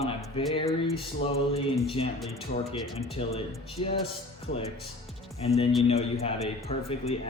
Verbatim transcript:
to very slowly and gently torque it until it just clicks, and then you know you have a perfectly